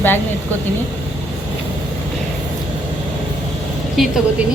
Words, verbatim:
ಬ್ಯಾಗ್ನ ಎತ್ಕೋತೀನಿ, key ತಗೋತೀನಿ.